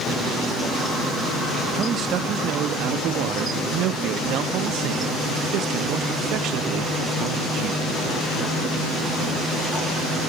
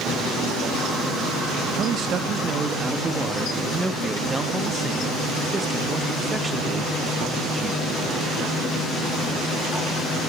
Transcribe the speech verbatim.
Tony stuck his nose out of the water. Pinocchio fell on the sand, kissed him most affectionately on the cheek.